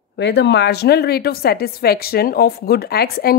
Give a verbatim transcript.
where the marginal rate of satisfaction of good acts and